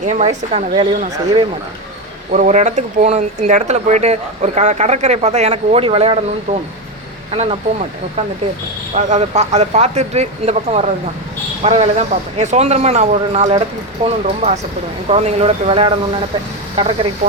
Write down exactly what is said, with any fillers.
என் வயசுக்கான வேலையும் நான் செய்யவே மாட்டேன். ஒரு ஒரு இடத்துக்கு போகணும், இந்த இடத்துல போயிட்டு ஒரு க கடற்கரை பார்த்தா எனக்கு ஓடி விளையாடணும்னு தோணும். ஆனால் நான் போக மாட்டேன், உட்காந்துட்டே இருப்பேன். அதை பா அதை பார்த்துட்டு இந்த பக்கம் வர்றது தான், வர வேலை தான் பார்ப்பேன். என் சுதந்திரமாக நான் ஒரு நாலு இடத்துக்கு போகணுன்னு ரொம்ப ஆசைப்படுவேன். என் குழந்தைங்களோட போய் விளையாடணும்னு நினைப்பேன், கடற்கரைக்கு போகணும்.